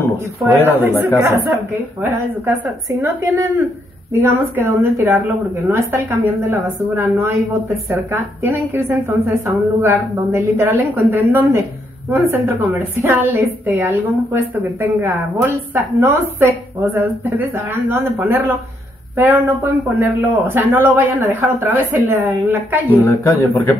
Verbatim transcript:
Y fuera, fuera de, de la su casa. casa okay, fuera de su casa. Si no tienen, digamos que dónde tirarlo, porque no está el camión de la basura, no hay botes cerca, tienen que irse entonces a un lugar donde literal encuentren donde, un centro comercial, este, algún puesto que tenga bolsa, no sé, o sea, ustedes sabrán dónde ponerlo, pero no pueden ponerlo, o sea, no lo vayan a dejar otra vez en la, en la calle. En la calle, porque